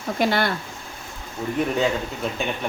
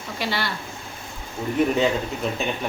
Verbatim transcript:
ఓకేనా? ఉడికి రెడీ ఆಗೋದಕ್ಕೆ ಗಂಟೆ ಗಟ್ಟಲೆ